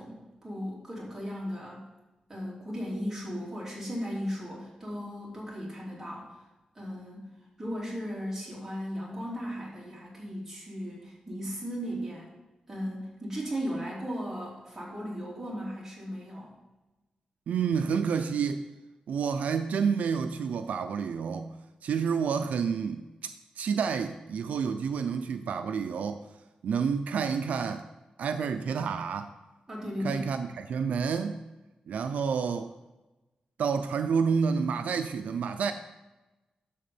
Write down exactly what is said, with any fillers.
部各种各样的呃古典艺术或者是现代艺术都都可以看得到。嗯，如果是喜欢阳光大海的，也还可以去尼斯那边。嗯，你之前有来过法国旅游过吗？还是没有？嗯，很可惜，我还真没有去过法国旅游。其实我很期待以后有机会能去法国旅游，能看一看埃菲尔铁塔，啊，对对看一对。看凯旋门，然后到传说中的马赛曲的马赛。